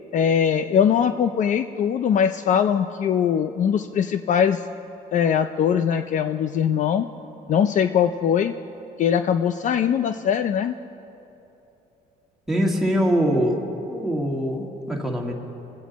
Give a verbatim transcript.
É, eu não acompanhei tudo, mas falam que o, um dos principais é, atores, né, que é um dos irmãos, não sei qual foi, que ele acabou saindo da série, né? Sim, sim, o, o. Como é que é o nome?